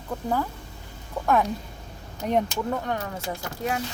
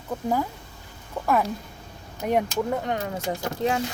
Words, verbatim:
ikot na kuan. Ayan, puno na ng sasakyan.